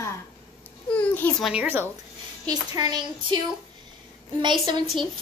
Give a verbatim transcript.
Uh, he's one years old. He's turning two May seventeenth.